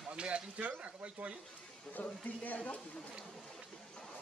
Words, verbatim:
Mẹ tin chướng là có bay chui.